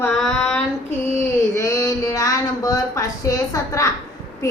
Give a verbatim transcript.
की जय. लीळा नंबर पाचशे सतरा.